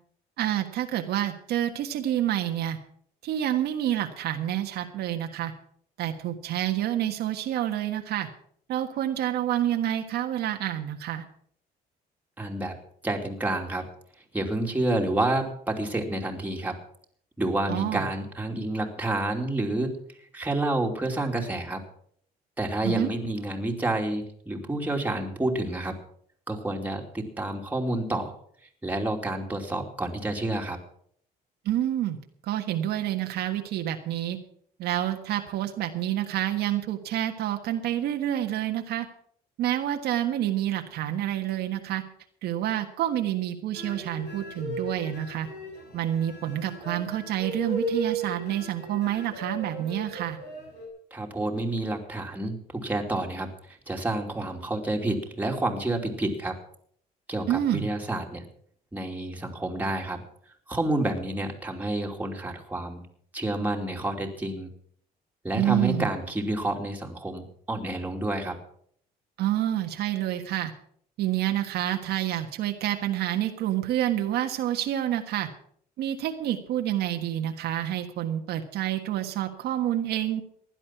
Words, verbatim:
อ่าถ้าเกิดว่าเจอทฤษฎีใหม่เนี่ยที่ยังไม่มีหลักฐานแน่ชัดเลยนะคะแต่ถูกแชร์เยอะในโซเชียลเลยนะคะเราควรจะระวังยังไงคะเวลาอ่านนะคะอ่านแบบใจเป็นกลางครับอย่าเพิ่งเชื่อหรือว่าปฏิเสธในทันทีครับดูว่าอ๋อมีการอ้างอิงหลักฐานหรือแค่เล่าเพื่อสร้างกระแสครับแต่ถ้าอือฮึยังไม่มีงานวิจัยหรือผู้เชี่ยวชาญพูดถึงนะครับก็ควรจะติดตามข้อมูลต่อและรอการตรวจสอบก่อนที่จะเชื่อครับ อืมก็เห็นด้วยเลยนะคะวิธีแบบนี้แล้วถ้าโพสต์แบบนี้นะคะยังถูกแชร์ต่อกันไปเรื่อยๆเลยนะคะแม้ว่าจะไม่ได้มีหลักฐานอะไรเลยนะคะหรือว่าก็ไม่ได้มีผู้เชี่ยวชาญพูดถึงด้วยอะนะคะมันมีผลกับความเข้าใจเรื่องวิทยาศาสตร์ในสังคมไหมล่ะคะแบบเนี้ยค่ะถ้าโพสต์ไม่มีหลักฐานถูกแชร์ต่อเนี่ยครับจะสร้างความเข้าใจผิดและความเชื่อผิดๆครับเกี่ยวอืมกับวิทยาศาสตร์เนี่ยในสังคมได้ครับข้อมูลแบบนี้เนี่ยทำให้คนขาดความเชื่อมั่นในข้อเท็จจริงและอืทำให้การม คิดวิเคราะห์ในสังคมอ่อนแอลงด้วยครับ อ๋อใช่เลยค่ะทีเนี้ยนะคะถ้าอยากช่วยแก้ปัญหาในกลุ่มเพื่อนหรือว่าโซเชียลนะคะมีเทคนิคพูดยังไงดีนะคะให้คนเปิดใจตรวจสอบข้อมูลเอง